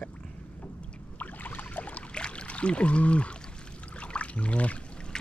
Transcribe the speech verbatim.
Uh. Oh.